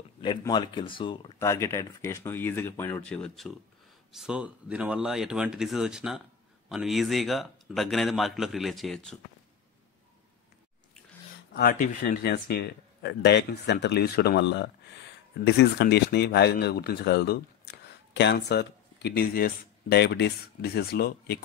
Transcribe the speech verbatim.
Lead molecules target identification ఈజీగా point out చేయవచ్చు. So దీనివల్ల ఎటువంటి డిసీజ్ వచ్చినా మనం ఈజీగా డ్రగ్ అనేది మార్కెట్లోకి రిలీజ్ చేయొచ్చు. ఆర్టిఫిషియల్ ఇంటెలిజెన్స్ని డయాగ్నోసిస్ సెంటర్లో యూజ్ చేయడం వల్ల డిసీజ్ కండిషన్ని వేగంగా గుర్తించగలదు. క్యాన్సర్, కిడ్నీ డిసీజ్, డయాబెటీస్ డిసీజ్లో ఎక్కువ